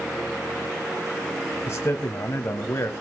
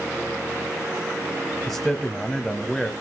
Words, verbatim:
Stepping on it, I'm aware.